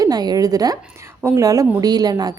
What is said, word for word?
நான் எழுதுகிறேன். உங்களால் முடியலனாக்க